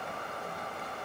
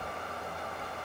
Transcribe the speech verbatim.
(no speech)